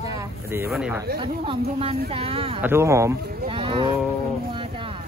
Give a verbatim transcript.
จ้าดีวันนี้นะปลาทูหอมทูมันจ้าปลาทูหอมโอ้